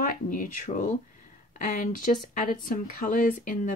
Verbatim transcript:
quite neutral, and just added some colors in the